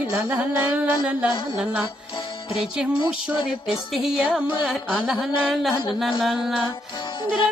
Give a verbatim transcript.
La la la la la la la la. Trecem ușor peste ea, mă, la la la la la la la.